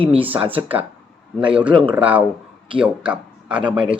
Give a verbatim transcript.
ที่มีสารสกัดในเรื่องราวเกี่ยวกับอนามัยใน